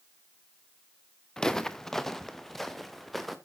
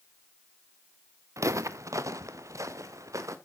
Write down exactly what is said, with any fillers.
(no speech)